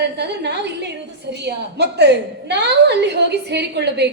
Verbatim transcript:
ಅಂತಂದ್ರೆ ನಾವು ಇಲ್ಲೇ ಇರೋದು ಸರಿಯಾ? ಮತ್ತೆ ನಾವು ಅಲ್ಲಿ ಹೋಗಿ ಸೇರಿಕೊಳ್ಳಬೇಕು.